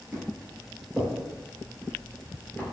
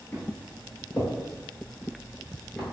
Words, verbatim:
(no speech)